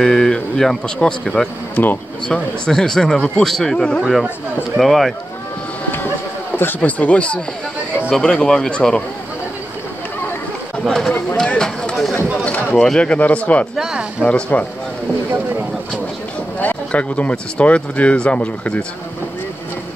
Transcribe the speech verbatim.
Ян Пашковський, так? Ну. Все, syna wypuszczę i wtedy powiem, dawaj. Także Państwo goście, dobrego Wam wieczoru. У Олега на расхват. На расхват. Как вы думаете, стоит замуж выходить?